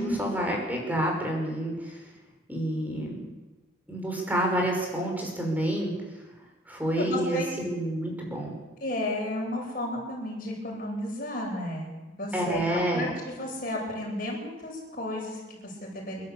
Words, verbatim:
só vai agregar para mim. E buscar várias fontes também Eu não foi, sei assim, muito bom. é uma forma também de economizar, né. Você, além É. de você aprender muitas coisas que você deveria